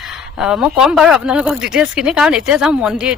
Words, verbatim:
মই কম বাৰু আপোনালোকক ডিটেইলছখিনি, কাৰণ এতিয়া যাম মন্দিৰ,